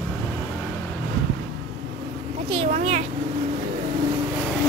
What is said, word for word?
Cái gì quăng nha.